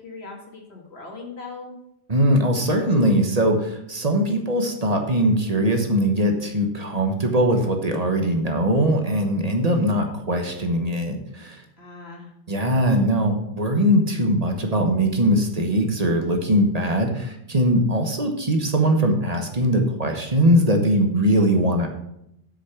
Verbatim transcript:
curiosity from growing, though? Mm, oh, certainly. So, some people stop being curious when they get too comfortable with what they already know and end up not questioning it. Ah, Yeah, now worrying too much about making mistakes or looking bad can also keep someone from asking the questions that they really want to.